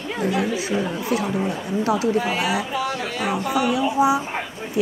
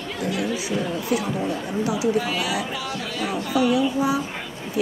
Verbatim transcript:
人是非常多的。咱们到这个地方来，啊、放烟花。